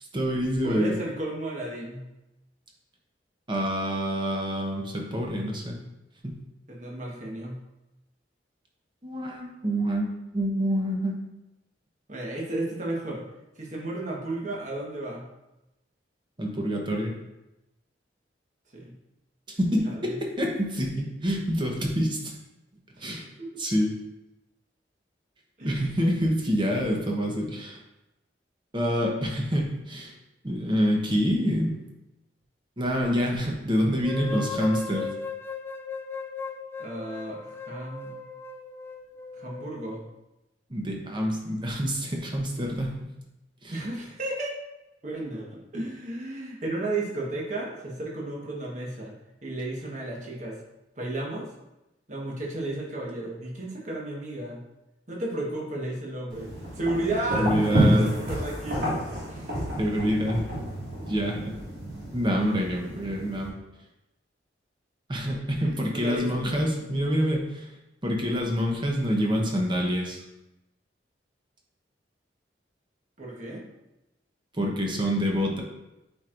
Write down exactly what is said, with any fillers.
Está buenísimo. Podría ser como Aladdin. Ah, ser pobre, no sé. Tener mal genio. Bueno, este, este está mejor. Si se muere una pulga, ¿a dónde va? Al purgatorio. Sí. Sí, todo triste. Sí. Es que ya está más. Uh, aquí. Nada, ya. ¿De dónde vienen los hámsters? Uh, ham... Hamburgo. De Amsterdam. Bueno. En una discoteca se acerca un hombre a una mesa y le dice a una de las chicas: ¿bailamos? La muchacha le dice al caballero: ¿y quién sacará a mi amiga? No te preocupes, le dice el hombre. ¡Seguridad! Seguridad. Seguridad. Ya. No, hombre, no. ¿Por qué las monjas? Mira, mira, mira. ¿Por qué las monjas no llevan sandalias? ¿Por qué? Porque son devotas.